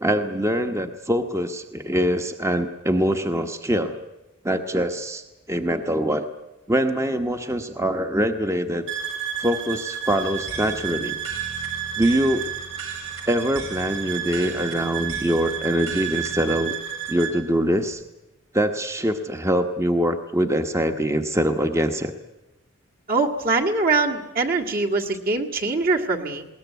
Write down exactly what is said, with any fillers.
I've learned that focus is an emotional skill, not just a mental one. When my emotions are regulated, focus follows naturally. Do you ever plan your day around your energy instead of your to do list? That shift helped me work with anxiety instead of against it. Oh, planning around energy was a game changer for me.